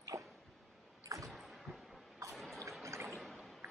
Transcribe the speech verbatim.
(no speech)